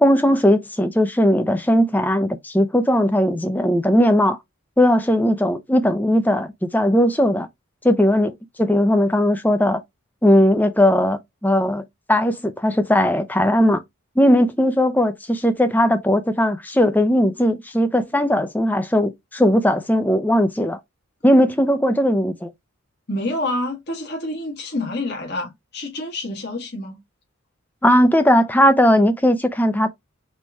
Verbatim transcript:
风生水起，就是你的身材啊、你的皮肤状态以及你的面貌都要是一种一等一的比较优秀的。就比如你，就比如说我们刚刚说的，嗯，那个呃大 S 她是在台湾嘛，你有没有听说过？其实，在她的脖子上是有个印记，是一个三角形还是是五角星，我忘记了。你有没有听说过这个印记？没有啊，但是他这个印记是哪里来的？是真实的消息吗？啊，对的，他的你可以去看他